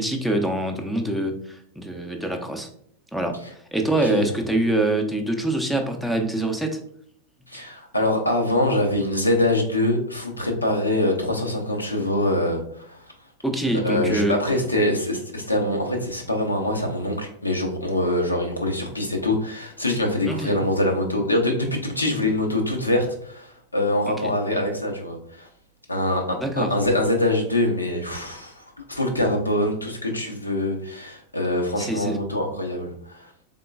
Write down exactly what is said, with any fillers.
Éthique, heu, dans dans le monde de de de la crosse. Voilà. Et toi, heu, est-ce que tu as eu, heu, tu as eu d'autres choses aussi à part ta M T zéro sept? Alors avant, j'avais une Z H deux full préparée, heu, trois cent cinquante chevaux, heu OK, donc heu, je heu après c'était c c c'était à mon en fait, c'est c'est pas vraiment à moi, c'est à mon oncle, mais genre on, heu, genre il me roulait sur piste et tout. C'est lui qui m'a fait découvrir OK. l'amour de la moto. D'ailleurs de depuis tout petit, je voulais une moto toute verte, heu, en rapport OK. ave avec ça, tu vois? Un un un D'accord. Z un Z H deux mais full carbone, tout ce que tu veux, heu, C'est franchement c'est moto incroyable.